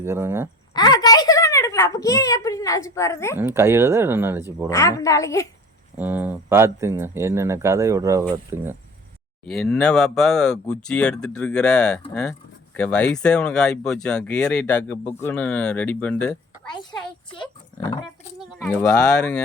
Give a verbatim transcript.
இருக்கிறாங்க கையில தான் எடுக்கலாம். அப்ப கீரை எப்படி நடிச்சு போறது? கையில தான் நடிச்சு போடுவோம். அப்ப நாளைக்கு பார்த்துங்க என்னென்ன கதை விடுறா பார்த்துங்க. என்ன பாப்பா குச்சி எடுத்துட்டு இருக்கிற? வயசே உனக்கு ஆகிப்போச்சா? கீரை டாக்கு புக்குன்னு ரெடி பண்ணிட்டு இங்க பாருங்க.